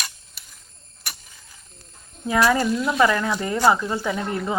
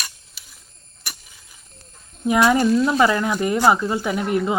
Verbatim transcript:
ഞാൻ എന്നും പറയണേ അതേ വാക്കുകൾ തന്നെ വീണ്ടും